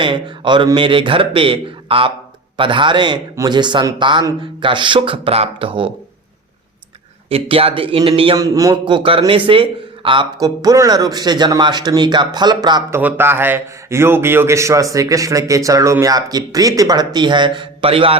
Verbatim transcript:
और मेरे घर पे आप पधारें, मुझे संतान का सुख प्राप्त हो इत्यादि। इन नियमों को करने से आपको पूर्ण रूप से जन्माष्टमी का फल प्राप्त होता है। योग योगेश्वर श्री कृष्ण के चरणों में आपकी प्रीति बढ़ती है, परिवार